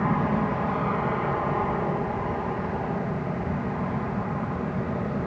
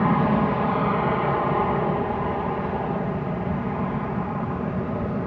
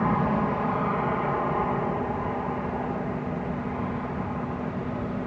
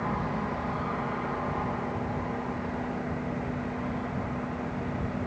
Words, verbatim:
(no speech)